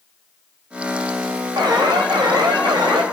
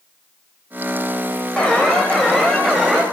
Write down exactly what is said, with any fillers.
(no speech)